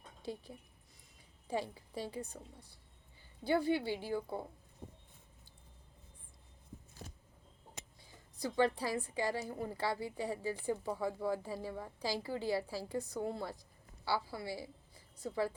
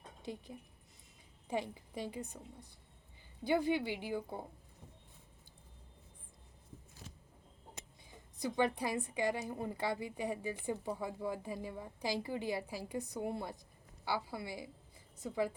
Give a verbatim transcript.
ठीक है, thank you thank you so much. जो भी वीडियो को सुपर थैंक्स कह रहे हैं उनका भी तहे दिल से बहुत बहुत धन्यवाद। Thank you dear, thank you so much. आप हमें सुपर